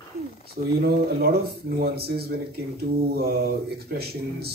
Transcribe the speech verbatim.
So, you know, a lot of nuances when it came to uh, expressions,